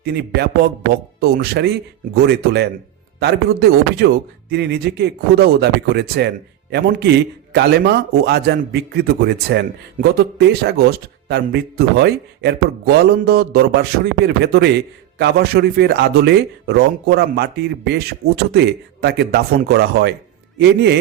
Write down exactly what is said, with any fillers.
তিনি ব্যাপক ভক্ত অনুসারী গড়ে তোলেন। তার বিরুদ্ধে অভিযোগ, তিনি নিজেকে খোদাও দাবি করেছেন, এমনকি কালেমা ও আজান বিকৃত করেছেন। গত তেইশ আগস্ট তার মৃত্যু হয়। এরপর গোয়ালন্দ দরবার শরীফের ভেতরে কাবা শরীফের আদলে রং করা মাটির বেশ উঁচুতে তাকে দাফন করা হয়। এ নিয়ে